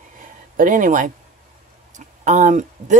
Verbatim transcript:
But anyway, um, this